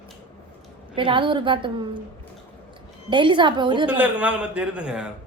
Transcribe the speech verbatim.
சரி அது ஒரு பாட்டு டெய்லி சாப்பிட ஒரு இருக்கனால நமக்கு தெரியுதுங்க